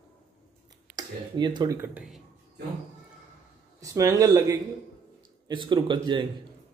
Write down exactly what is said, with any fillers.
ये थोड़ी कटेगी, क्यों? इसमें एंगल लगेगी, स्क्रू कस जाएंगे।